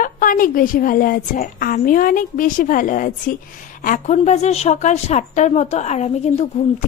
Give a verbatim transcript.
অনেক বেশি ভালো আছে, আর আমিও অনেক বেশি ভালো আছি। এখন বাজে সকাল সাতটার মতো, আর আমি কিন্তু ঘুম